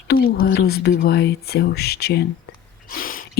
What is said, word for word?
туго розбивається ущент.